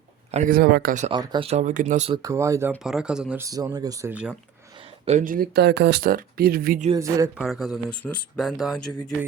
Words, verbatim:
Herkese merhaba arkadaşlar. Arkadaşlar bugün nasıl Kıvay'dan para kazanır size onu göstereceğim. Öncelikle arkadaşlar bir video izleyerek para kazanıyorsunuz. Ben daha önce video